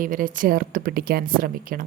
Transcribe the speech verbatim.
ഇവരെ ചേർത്ത് പിടിക്കാൻ ശ്രമിക്കണം.